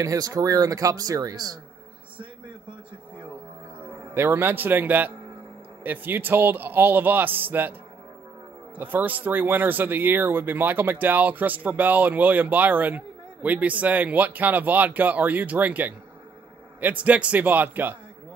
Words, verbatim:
in his career in the Cup Series. They were mentioning that if you told all of us that the first three winners of the year would be Michael McDowell, Christopher Bell, and William Byron, we'd be saying, what kind of vodka are you drinking? It's Dixie vodka.